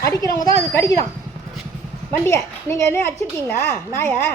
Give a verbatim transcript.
அடிக்கிறவங்க தான் அது கடிக்குதான் வண்டியை. நீங்கள் என்ன அடிச்சிருக்கீங்களா நாயை?